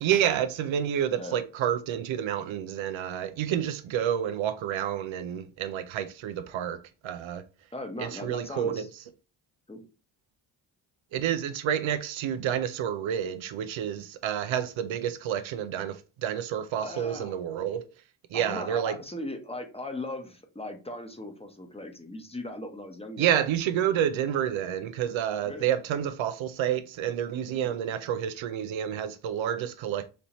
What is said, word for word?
Yeah, it's a venue that's Yeah. like carved into the mountains, and uh, you can just go and walk around and and like hike through the park. Uh, Oh man, it's that, really that cool, and sounds it's cool. it is it's right next to Dinosaur Ridge, which is uh, has the biggest collection of dino dinosaur fossils in the Wow. world. I, Yeah, they're I like absolutely like I love like dinosaur fossil collecting. We used to do that a lot when I was younger. Yeah, you should go to Denver then, because uh, they Really? have tons of fossil sites, and their museum, the Natural History Museum, has the largest collect